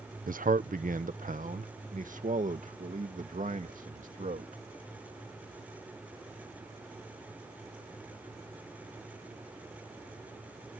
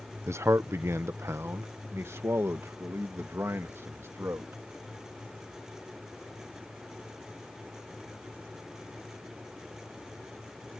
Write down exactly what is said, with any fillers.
His heart began to pound, and he swallowed to relieve the dryness in his throat.